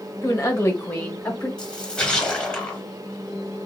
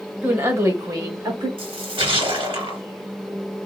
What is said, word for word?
to an ugly queen, a pretty